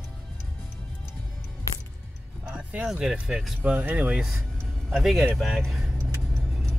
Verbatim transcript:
I think I'll get it fixed, but anyways, I did get it back.